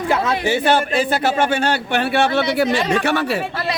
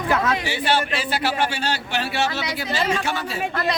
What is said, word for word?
ऐसा ऐसा कपड़ा पहना पहन कर आप लोग भिक्षा मांगते हैं।